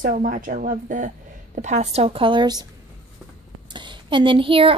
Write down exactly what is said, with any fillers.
so much. I love the, the pastel colors. And then here